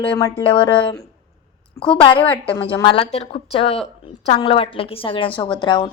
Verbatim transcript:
म्हटल्यावर खूप भारी वाटतं. म्हणजे मला तर खूप च चांगलं वाटलं की सगळ्यांसोबत राहून.